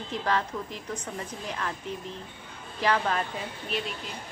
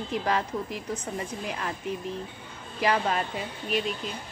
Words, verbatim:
की बात होती तो समझ में आती भी। क्या बात है, ये देखिए।